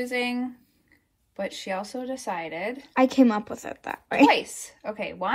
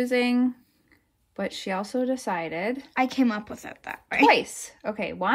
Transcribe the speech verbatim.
using, but she also decided. I came up with it that way. Twice. Okay, one.